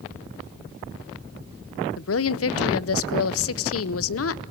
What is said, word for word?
The brilliant victory of this girl of sixteen was not